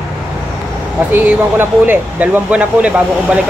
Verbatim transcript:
Mas iiwan ko na po ulit. Dalawang buwan na po ulit bago ko balikan.